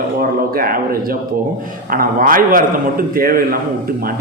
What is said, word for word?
ஓரளவுக்கு ஆவரேஜாக போகும். ஆனால் வாய் வார்த்தை மட்டும் தேவையில்லாமல் விட்டு மாட்டி